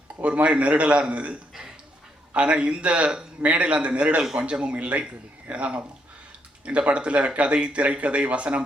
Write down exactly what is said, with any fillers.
ஒரு மாதிரி நெருடலாக இருந்தது. ஆனால் இந்த மேடையில் அந்த நெருடல் கொஞ்சமும் இல்லை. இந்த படத்தில் கதை, திரைக்கதை, வசனம்